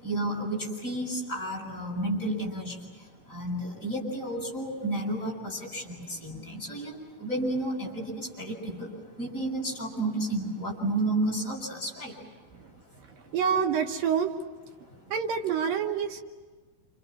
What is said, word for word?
you know, which frees our uh, mental energy, and uh, yet they also narrow our perception at the same time. So yeah, when we know everything is predictable, we may even stop noticing what no longer serves us, right? Yeah, that's true. And that narrowing is